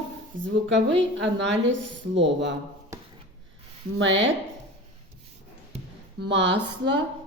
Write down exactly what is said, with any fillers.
звуковий аналіз слова. Мед, масло,